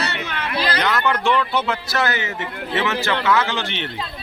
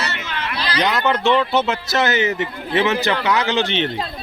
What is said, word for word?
यहाँ पर दो ठो बच्चा है, ये देख, ये मन चपका लो जी, ये